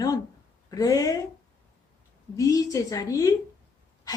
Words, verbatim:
레, 미 제자리